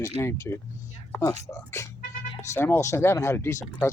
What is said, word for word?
his name too. Oh fuck. Same old. They haven't had a decent president.